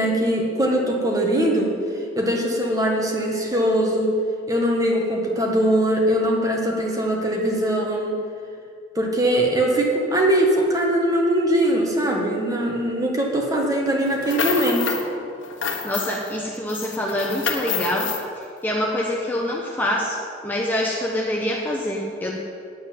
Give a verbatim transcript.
É que quando eu tô colorindo, eu deixo o celular no silencioso, eu não ligo o computador, eu não presto atenção na televisão, porque eu fico ali focada no meu mundinho, sabe? No que eu tô fazendo ali naquele momento. Nossa, isso que você falou é muito legal e é uma coisa que eu não faço, mas eu acho que eu deveria fazer. Eu